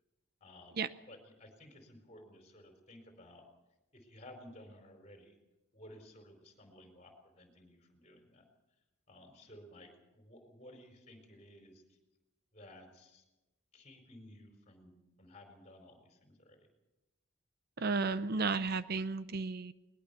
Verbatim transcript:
Um, Yeah. but y- I think it's important to sort of think about, if you haven't done it already, what is sort of the stumbling block preventing you from doing that? Um, so, like, wh- what do you think it is that's keeping you from from having done all these things already? Um, not having the